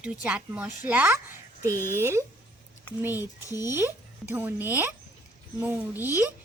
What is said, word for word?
একটু চাট মশলা, তেল, মেথি, ধনে, মৌরি,